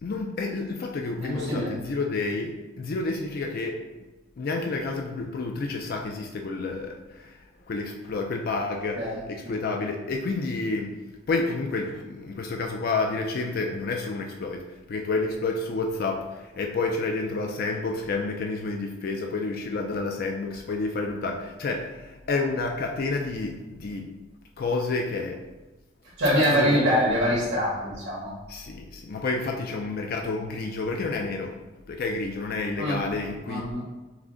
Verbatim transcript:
Non, è, il fatto è che vengono chiamati Zero Day, Zero Day significa che neanche nella casa produttrice sa che esiste quel, quel bug eh. exploitabile, e quindi poi comunque in questo caso qua di recente non è solo un exploit, perché tu hai l'exploit su WhatsApp e poi ce l'hai dentro la sandbox che è un meccanismo di difesa, poi devi uscire dalla sandbox, poi devi fare l'utile, cioè è una catena di, di cose che... Cioè abbiamo vari livelli, vari strati, diciamo. Sì, sì, ma poi infatti c'è un mercato grigio, perché non è nero, perché è grigio, non è illegale, mm. qui... Mm.